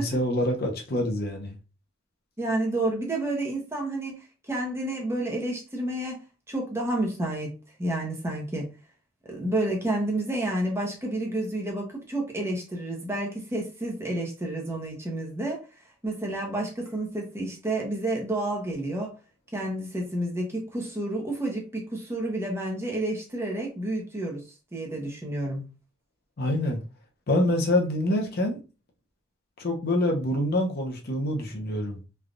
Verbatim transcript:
olarak açıklarız yani. Yani doğru. Bir de böyle insan hani kendini böyle eleştirmeye çok daha müsait yani sanki. Böyle kendimize yani başka biri gözüyle bakıp çok eleştiririz. Belki sessiz eleştiririz onu içimizde. Mesela başkasının sesi işte bize doğal geliyor. Kendi sesimizdeki kusuru, ufacık bir kusuru bile bence eleştirerek büyütüyoruz diye de düşünüyorum. Aynen. Ben mesela dinlerken çok böyle burundan konuştuğumu düşünüyorum.